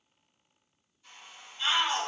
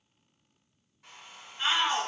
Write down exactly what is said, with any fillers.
Ow